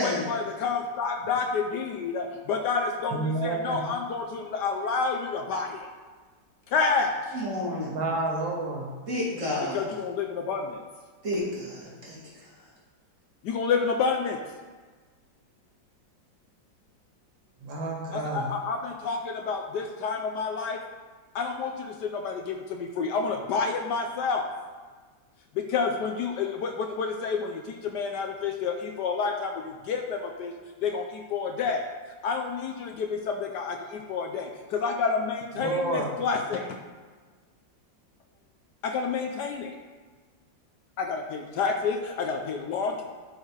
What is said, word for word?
for it to come stock, dock, and deed. But God is going to say, no, I'm going to allow you to buy it. Cash. Come on, God, Lord. Big God. Because you're going to live in abundance. Big God. Thank you, God. You're going to live in abundance. I, I, I've been talking about this time of my life. I don't want you to say nobody give it to me free. I want to buy it myself. Because when you, what, what, what it say, when you teach a man how to fish, they'll eat for a lifetime. When you give them a fish, they're going to eat for a day. I don't need you to give me something I can eat for a day. Because I got to maintain oh. this blessing. I got to maintain it. I got to pay the taxes. I got to pay the law.